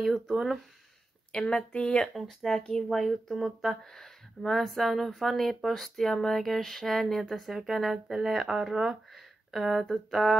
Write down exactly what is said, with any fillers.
jutun. En mä tiedä, onko tää kiva juttu, mutta mä oon saanut fanipostia Megan Shanilta, se joka näyttelee Arrow. Öö, tota,